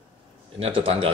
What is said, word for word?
Ini ada tanggal